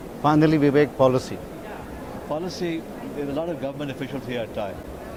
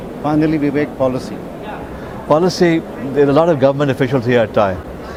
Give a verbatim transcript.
Finally, Vivek, policy. Policy, there are a lot of government officials here at T I.